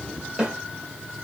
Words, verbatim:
(no speech)